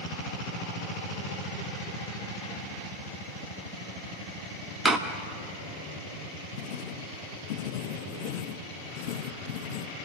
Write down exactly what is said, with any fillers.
(no speech)